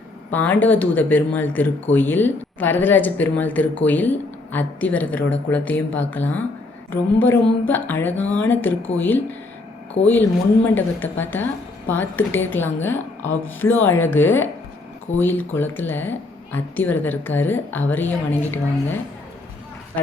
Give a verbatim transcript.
பாண்டவதூத பெருமாள் திருக்கோயில், வரதராஜ பெருமாள் திருக்கோயில், அத்திவரதரோட குலத்தையும் பார்க்கலாம். ரொம்ப ரொம்ப அழகான திருக்கோயில். கோயில் முன் மண்டபத்தை பார்த்தா பார்த்துக்கிட்டே இருக்கலாங்க, அவ்வளோ அழகு. கோயில் குளத்தில் அத்திவரதர் இருக்கார், அவரையும் வணங்கிட்டு வாங்க.